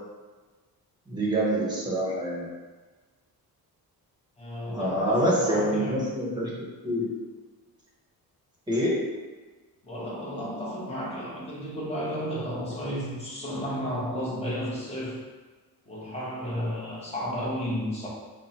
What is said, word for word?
دي جامدة الصراحة يعني. آه بس يعني الناس ما تقدرش تحكي. ايه. بقول لك والله اتفق معاك، الاماكن دي كلها جامده كمصايف، خصوصا ان احنا خلاص بقينا في الصيف والحر آه، صعب قوي السفر.